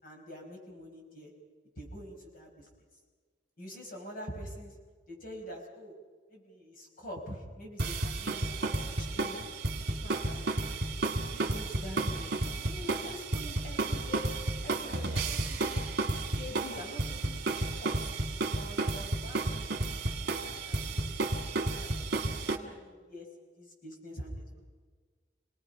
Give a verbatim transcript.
and they are making money there, they go into that business. You see some other persons, they tell you that, oh, maybe it's cup, maybe it's a business and